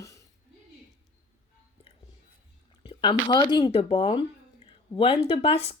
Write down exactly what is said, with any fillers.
I'm holding the bomb. When the bus